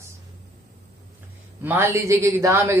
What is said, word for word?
मान लीजिए कि एग्जाम